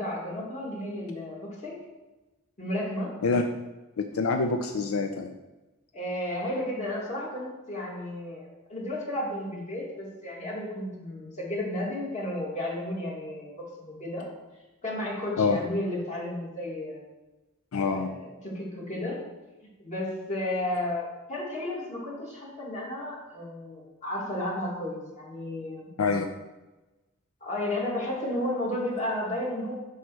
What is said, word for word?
جربها اللي هي البوكسنج، الملاكمة. ايه ده؟ بتلعبي بوكس ازاي طيب؟ آه هايلة جدا. أنا بصراحة كنت يعني أنا دلوقتي بلعب بال- بالبيت، بس يعني قبل كنت مسجلة بنادي وكانوا بيعلموني يعني بوكسنج وكده. كان معي كوتش اه. يعني هي اللي بتعلمني ازاي اه. آه تو كيك وكده. بس آه كانت هايلة، بس ما كنتش حاسة إن أنا آه عارفة ألعبها كويس يعني. ايوه. اه يعني أنا بحس إن هو الموضوع بيبقى باين إن هو